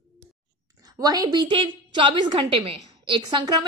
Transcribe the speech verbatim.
वहीं बीते चौबीस घंटे में एक संक्रमित